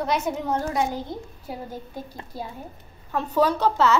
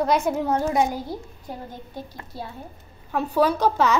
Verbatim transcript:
तो गाइस अभी मालू डालेगी, चलो देखते कि क्या है। हम फोन को पास